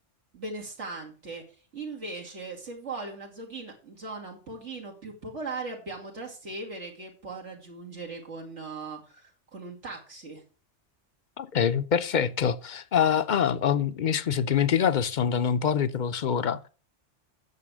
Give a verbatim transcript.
benestante. Invece, se vuole una zochina- zona un pochino più popolare, abbiamo Trastevere che può raggiungere con, eh, con un taxi. Ok, perfetto. Ah, ah, oh, mi scuso, ho dimenticato, sto andando un po' a ritroso ora.